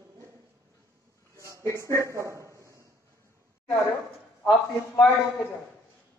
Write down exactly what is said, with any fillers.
expect करना, आप employed होके जा रहे